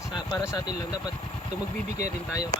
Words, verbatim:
Sa, para sa atin lang, dapat tumagbibigay rin tayo.